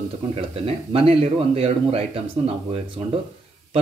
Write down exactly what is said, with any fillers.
ಅಂತಕೊಂಡು ಹೇಳ್ತೇನೆ. ಮನೆಯಲ್ಲಿರೋ ಒಂದು ಎರಡು ಮೂರು ಐಟಮ್ಸ್ನ ನಾವು ಉಪಯೋಗಿಸ್ಕೊಂಡು